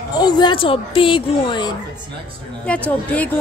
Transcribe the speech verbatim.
Oh, that's a big one. That's a big one.